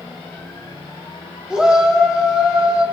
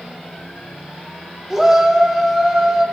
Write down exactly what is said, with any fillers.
(no speech)